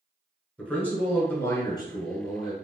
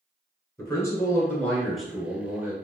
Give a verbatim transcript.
The principle of the miner's tool, known